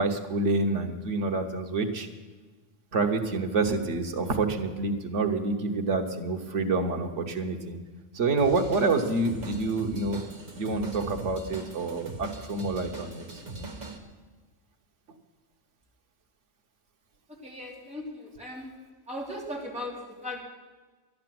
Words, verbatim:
schooling and doing other things, which private universities unfortunately do not really give you that, you know, freedom and opportunity. So, you know, what, what else do you did you, you know, do you want to talk about it or add throw more light on it? Okay, yes, thank you. Um, I'll just talk about the fact